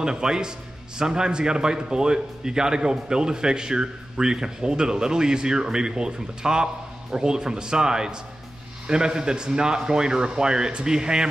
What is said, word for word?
a vise, sometimes you gotta bite the bullet. You gotta go build a fixture where you can hold it a little easier, or maybe hold it from the top or hold it from the sides in a method that's not going to require it to be hammered